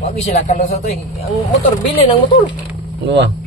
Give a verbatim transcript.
Mabisi lah kalau satu ang motor, bili ng motor. Ano ba?